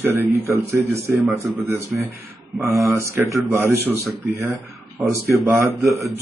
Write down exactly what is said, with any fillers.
करेगी कल से, जिससे हिमाचल प्रदेश में स्कैटर्ड बारिश हो सकती है। और उसके बाद